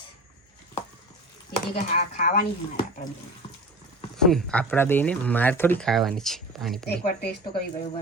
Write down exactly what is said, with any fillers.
બીજી કે હા ખાવાની છે મારે આપણે આપણા બેને મારે થોડી ખાવાની છે પાણી એક વાર ટેસ્ટ તો કરી બરોબર